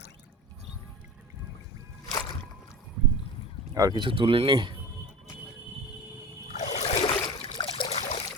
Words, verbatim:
আর কিছু তুলিনি।